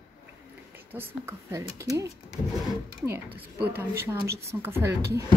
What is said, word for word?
Czy to są kafelki? Nie, to jest płyta. Myślałam, że to są kafelki.